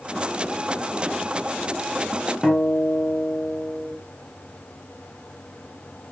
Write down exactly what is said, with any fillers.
(no speech)